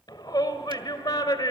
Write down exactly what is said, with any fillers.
(no speech)